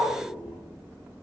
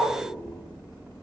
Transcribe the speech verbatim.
(no speech)